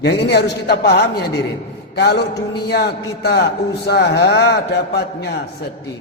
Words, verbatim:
Yang ini harus kita pahami hadirin. Kalau dunia kita usaha dapatnya sedikit.